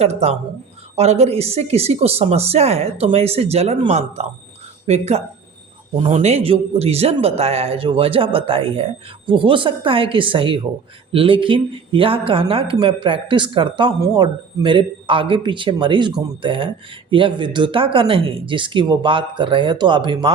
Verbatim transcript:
करता हूँ और अगर इससे किसी को समस्या है तो मैं इसे जलन मानता हूँ। वे उन्होंने जो रीज़न बताया है, जो वजह बताई है, वो हो सकता है कि सही हो, लेकिन यह कहना कि मैं प्रैक्टिस करता हूँ और मेरे आगे पीछे मरीज़ घूमते हैं, यह विद्वता का नहीं जिसकी वो बात कर रहे हैं, तो अभिमान